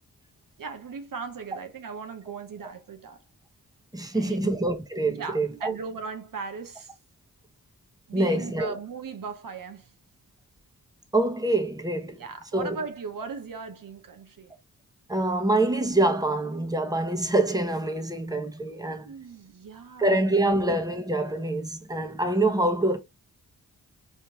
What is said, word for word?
Yeah, it would be France, I guess. I think I want to go and see the Eiffel Tower. And Oh, great, yeah, great. and roam around Paris, Nice, being nice. the movie buff I am. Okay, great. Yeah. What So, about you? What is your dream country? uh, mine is Japan. Japan is such an amazing country, and Yeah. currently I'm learning Japanese, and I know how to